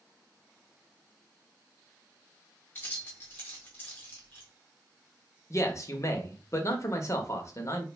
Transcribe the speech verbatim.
Yes, you may, but not for myself, Austin. I'm